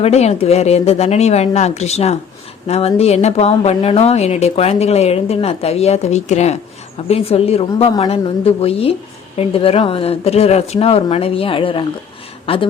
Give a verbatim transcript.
விட எனக்கு வேறு எந்த தண்டனையும் வேண்டாம் கிருஷ்ணா. நான் வந்து என்ன பாவம் பண்ணணும், என்னுடைய குழந்தைகளை எழுந்து நான் தவியாக தவிக்கிறேன் அப்படின்னு சொல்லி ரொம்ப மன நொந்து போய் ரெண்டு பேரும் திருதராஷ்டிரனும் ஒரு மனைவியும் அழுகிறாங்க. அது